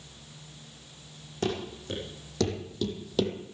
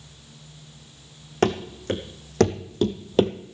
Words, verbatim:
(no speech)